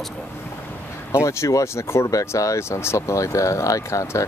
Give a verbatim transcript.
How much are you watching the quarterback's eyes on something like that, eye contact?